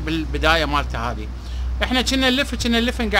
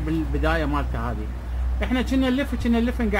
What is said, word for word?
بالبدايه مالته هذه. احنا كنا نلف كنا نلف